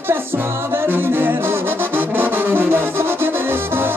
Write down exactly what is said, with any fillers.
Peço a ver dinero.